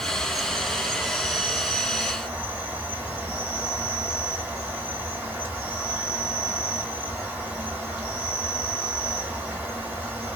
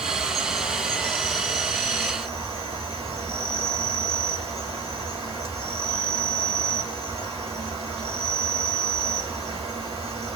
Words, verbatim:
(no speech)